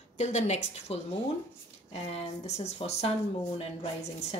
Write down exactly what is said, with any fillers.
till the next full moon. And this is for sun, moon and rising.